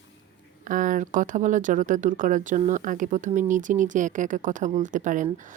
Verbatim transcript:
আর কথা বলার জড়তা দূর করার জন্য আগে প্রথমে নিজে নিজে একা একা কথা বলতে পারেন।